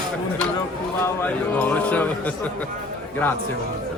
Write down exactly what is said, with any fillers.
Grazie.